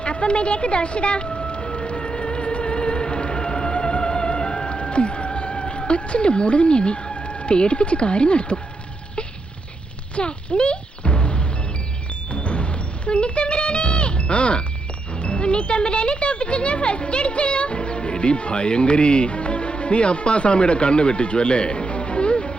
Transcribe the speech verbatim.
അപ്പം മര്യാദക്ക് ദോശടാ. അച്ഛന്റെ മൂട് തന്നെയാ നീ. പേടിപ്പിച്ച് കാര്യം നടത്തും. ചട്നി ഉണ്ണിത്തമ്പുരാനെ, ഉണ്ണിത്തമ്പുരാനെ തോപ്പിച്ച് ഞാൻ ഫസ്റ്റ് അടിച്ചല്ലോ. എടി ഭയങ്കരി, നീ അപ്പാസ്വാമിയുടെ കണ്ണ് വെട്ടിച്ചു അല്ലേ?